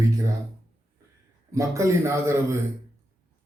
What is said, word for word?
இருக்கிறார். மக்களின் ஆதரவு